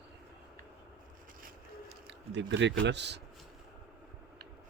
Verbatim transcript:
ఇది grey colours,